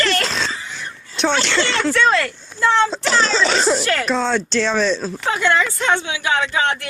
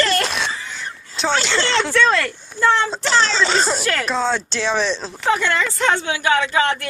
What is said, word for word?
me. Talk. I can't do it. No, I'm tired of this shit. God damn it. Fucking ex-husband got a goddamn